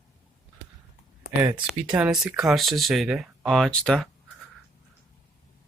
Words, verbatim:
Evet, bir tanesi karşı şeyde, ağaçta.